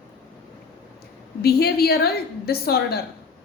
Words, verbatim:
behavioral disorder.